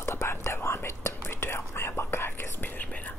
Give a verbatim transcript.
Ben devam ettim video yapmaya, bak herkes bilir beni.